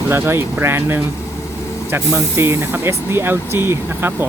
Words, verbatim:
แล้วก็อีกแบรนด์หนึ่งจากเมืองจีนนะครับ เอส ดี แอล จี นะครับผม